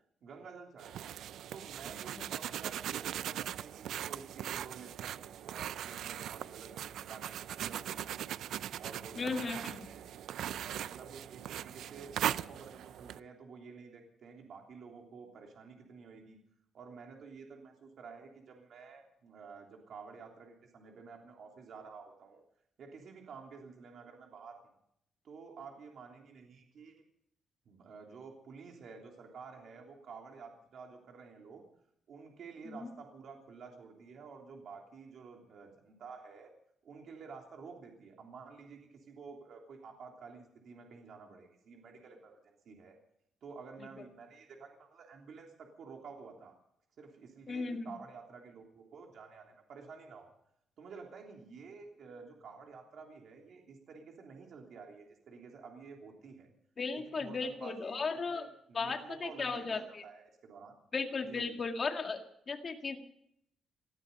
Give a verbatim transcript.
गंगा जल चढ़ा तो मैं तो वो ये नहीं देखते हैं कि बाकी लोगों को परेशानी कितनी होगी। और मैंने तो ये तक महसूस कराया है कि जब मैं जब कावड़ यात्रा के समय पे मैं अपने ऑफिस जा रहा होता हूँ या किसी भी काम के सिलसिले में अगर मैं बाहर हूँ, तो आप ये मानेंगी नहीं कि जो पुलिस है, जो सरकार है, वो कावड़ यात्रा जो कर रहे हैं लोग, उनके लिए हम्म। रास्ता पूरा खुला छोड़ती है और जो बाकी जो जनता है उनके लिए रास्ता रोक देती है। अब मान लीजिए कि किसी को कोई आपातकालीन स्थिति में कहीं जाना पड़े, किसी की मेडिकल इमरजेंसी है, तो अगर मैं बिल्कुल। मैंने ये देखा कि मतलब एम्बुलेंस तक को रोका हुआ था सिर्फ इसलिए हम्म कि हम्म कावड़ यात्रा के लोगों को जाने आने में परेशानी ना हो। तो मुझे लगता है कि ये जो कावड़ यात्रा भी है ये इस तरीके से नहीं चलती आ रही है जिस तरीके से अब ये होती है। इतनी बिल्कुल बिल्कुल। हुड़दंगबाजी, और इतने बात यूथों पता का है क्या हो उल्लंघन किया जाती है। जाता है इसके दौरान। बिल्कुल जी जी। बिल्कुल। और अ, जैसे चीज